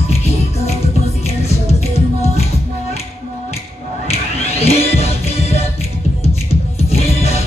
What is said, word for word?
(no speech)